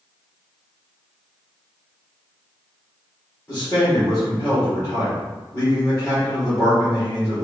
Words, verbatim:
The Spaniard was compelled to retire, leaving the captain of the bark in the hands of